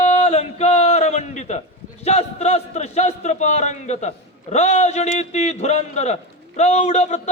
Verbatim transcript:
अलंकार मंडित शास्त्रास्त्र शास्त्र पारंगत राजनीती धुरंधर प्रौढ